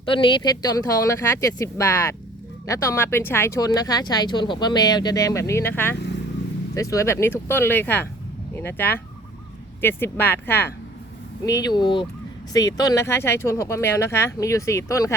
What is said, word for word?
ต้นนี้เพชรจอมทองนะคะเจ็ดสิบบาทแล้วต่อมาเป็นชายชนนะคะชายชนของป้าแมวจะแดงแบบนี้นะคะสวยๆแบบนี้ทุกต้นเลยค่ะนี่นะจ๊ะเจ็ดสิบบาทค่ะมีอยู่สี่ต้นนะคะชายชนของป้าแมวนะคะมีอยู่สี่ต้นค่ะ